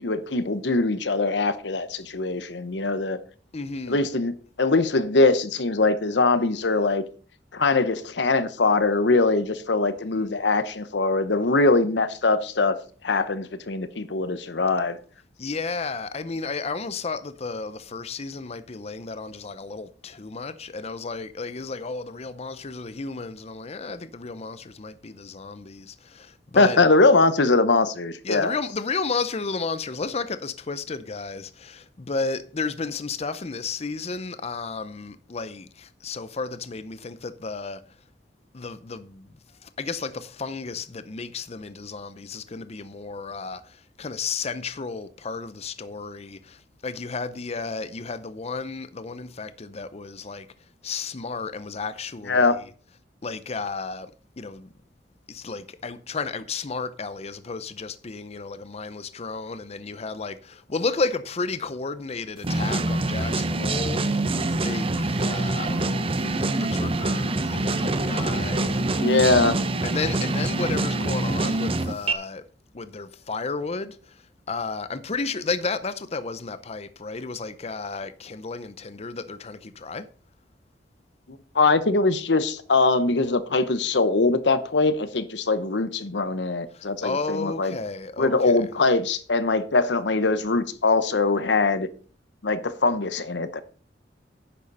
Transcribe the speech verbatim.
what people do to each other after that situation. You know, the mm-hmm. at least in, at least with this, it seems like the zombies are like kind of just cannon fodder, really, just for like to move the action forward. The really messed up stuff happens between the people that have survived. Yeah, I mean, I, I almost thought that the the first season might be laying that on just like a little too much, and I was like, like it's like, oh, the real monsters are the humans, and I'm like, eh, I think the real monsters might be the zombies. But the real monsters are the monsters. Yeah, yeah, the real the real monsters are the monsters. Let's not get this twisted, guys. But there's been some stuff in this season, um, like so far, that's made me think that the the the I guess like the fungus that makes them into zombies is going to be a more uh, kind of central part of the story. Like you had the uh, you had the one the one infected that was like smart and was actually yeah. like uh, you know. It's like out trying to outsmart Ellie as opposed to just being, you know, like a mindless drone. And then you had like what looked like a pretty coordinated attack on Jackson Hole. Yeah. And then and then whatever's going on with uh, with their firewood. Uh, I'm pretty sure like that that's what that was in that pipe, right? It was like uh, kindling and tinder that they're trying to keep dry. I think it was just um, because the pipe was so old at that point. I think just like roots had grown in it. So that's like the thing with like with okay. the old pipes, and like definitely those roots also had like the fungus in it. That...